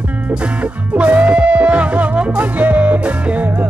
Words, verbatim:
Oh, yeah.